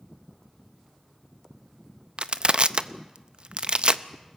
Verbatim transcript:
(no speech)